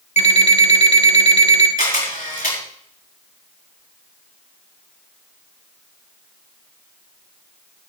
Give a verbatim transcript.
(no speech)